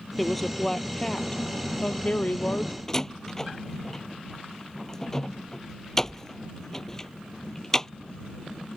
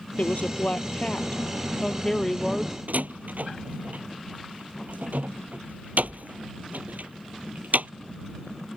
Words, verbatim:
It was a black cat, a very large one.